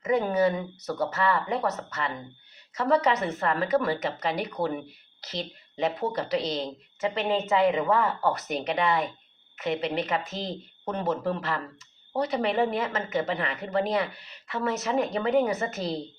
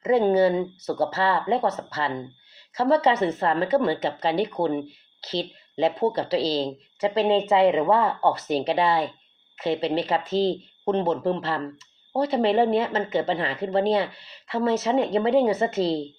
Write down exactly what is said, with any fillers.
เรื่องเงินสุขภาพและความสัมพันธ์คำว่าการสื่อสารมันก็เหมือนกับการที่คุณคิดและพูดกับตัวเองจะเป็นในใจหรือว่าออกเสียงก็ได้เคยเป็นไหมครับที่คุณบ่นพึมพำโอ้ยทำไมเรื่องนี้มันเกิดปัญหาขึ้นวะเนี่ยทำไมฉันเนี่ยยังไม่ได้เงินสักที